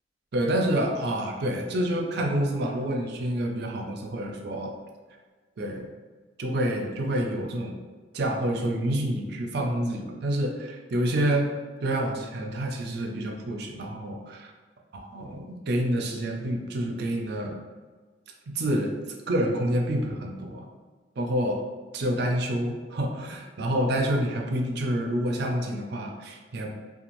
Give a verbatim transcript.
对，但是啊，对，这就看公司嘛。如果你去一个比较好公司，或者说对，就会就会有这种假，或者说允许你去放纵自己嘛。但是有一些，就像我之前，他其实比较 push，然后给你的时间并就是给你的自个人空间并不是很多，包括只有单休，然后单休你还不一定就是如果项目紧的话，你还